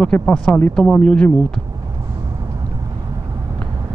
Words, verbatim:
do que passar ali e tomar mil de multa.